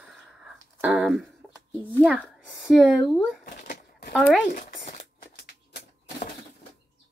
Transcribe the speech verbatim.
Um, yeah, so, alright.